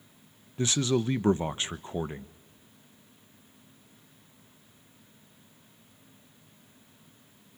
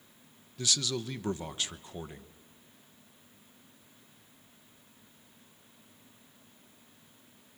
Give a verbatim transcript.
This is a LibriVox recording.